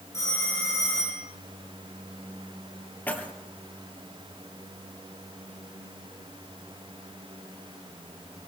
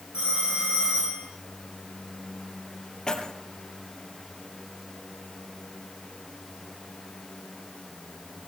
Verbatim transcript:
(no speech)